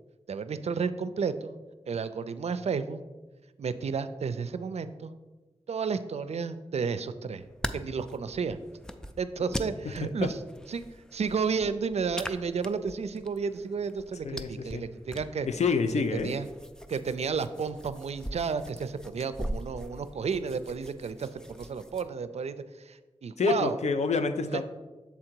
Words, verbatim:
de haber visto el reel completo, el algoritmo de Facebook me tira desde ese momento toda la historia de esos tres, que ni los conocía. Entonces, los, sí, sigo viendo y me da y me llama la atención y sigo viendo, sigo viendo, entonces sí, le critican, sí, sí. y le critican que, y sigue, y sigue, que, eh. tenía, que tenía las pompas muy hinchadas, que se ponía como unos, unos cojines, después dicen que ahorita se, no se los pone, después dicen... Y, sí, wow, porque obviamente está...